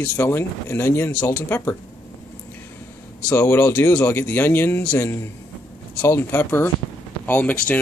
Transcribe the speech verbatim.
filling and onion, salt and pepper. So what I'll do is I'll get the onions and salt and pepper all mixed in